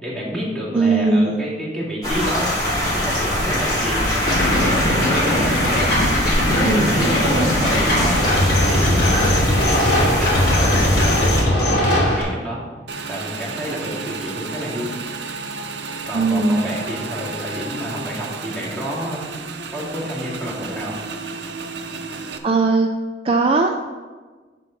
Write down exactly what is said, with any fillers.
Để bạn biết được là, ờ, Ừm. cái cái cái vị trí đó bạn cần phải thực hiện cái bài gì. Ừm. Ngay lúc đó và mình cảm thấy là cái sự chuyển biến khá là vui. Còn còn còn Ừm. bạn thì thời thời điểm mà học đại học thì bạn có có có tham gia câu lạc bộ nào hông? Ờ, có.